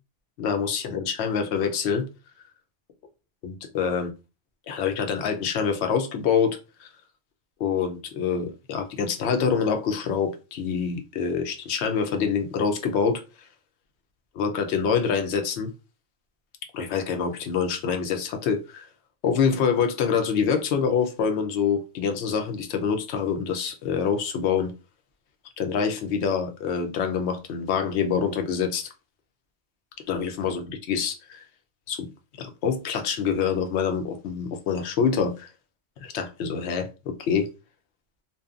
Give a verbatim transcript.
Da musste ich ja den Scheinwerfer wechseln. Und ähm, ja, da habe ich gerade einen alten Scheinwerfer rausgebaut und äh, ja, habe die ganzen Halterungen abgeschraubt, die, äh, den Scheinwerfer, den linken rausgebaut. Wollte gerade den neuen reinsetzen. Oder ich weiß gar nicht mehr, ob ich den neuen schon reingesetzt hatte. Auf jeden Fall wollte ich dann gerade so die Werkzeuge aufräumen und so die ganzen Sachen, die ich da benutzt habe, um das äh, rauszubauen. Hab den Reifen wieder äh, dran gemacht, den Wagenheber runtergesetzt. Und dann habe ich einfach mal so ein richtiges so, ja, Aufplatschen gehört auf meiner, auf, auf meiner Schulter. Ich dachte mir so, hä, okay.